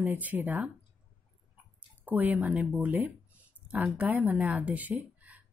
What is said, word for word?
মানে ছেঁড়া, কোয়ে মানে বলে, আজ্ঞায় মানে আদেশে,